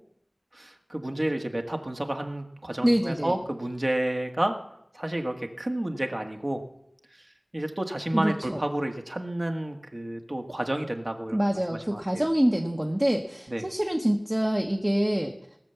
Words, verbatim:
그 문제를 이제 메타 분석을 하는 과정을 통해서 그 네네네. 문제가 사실 그렇게 큰 문제가 아니고 이제 또 자신만의 그렇죠. 돌파구를 이제 찾는 그 또 과정이 된다고 이렇게 맞아요. 말씀하신 그 것 같아요. 과정이 되는 건데 네. 사실은 진짜 이게